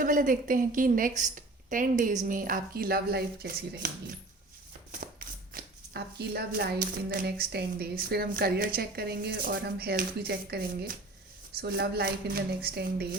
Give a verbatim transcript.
पहले देखते हैं कि नेक्स्ट टेन डेज में आपकी लव लाइफ कैसी रहेगी, आपकी love life in the next ten days. फिर हम करियर चेक करेंगे और हम हेल्थ भी चेक करेंगे। So love life in the next ten days.